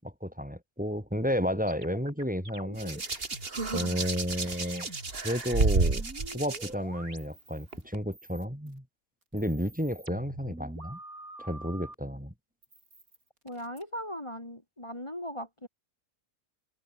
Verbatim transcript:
맞고 당했고. 근데 맞아. 외모 중에 이상형은 어 그래도 뽑아보자면은 약간 그 친구처럼. 근데 류진이 고양이상이 맞나? 잘 모르겠다 나는. 고양이상은 안 맞는 것 같긴.